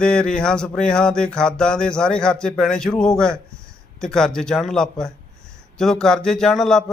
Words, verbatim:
ਤੇ ਰੇਹਾਂ ਸਪਰੇਹਾਂ ਦੇ ਖਾਦਾਂ ਦੇ ਸਾਰੇ ਖਰਚੇ ਪੈਣੇ ਸ਼ੁਰੂ ਹੋ ਗਏ ਤੇ ਕਰਜ਼ੇ ਚੜ੍ਹਨ ਲੱਗ ਪਏ। ਜਦੋਂ ਕਰਜ਼ੇ ਚੜ੍ਹਨ ਲੱਗ ਪਏ